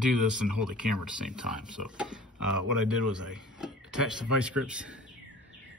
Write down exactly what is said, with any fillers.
do this and hold the camera at the same time. So uh, what I did was I attached the vice grips